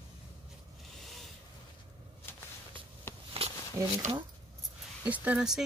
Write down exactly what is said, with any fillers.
ये देखो इस तरह से